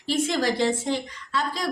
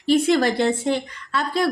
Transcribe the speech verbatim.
इसी वजह से आपके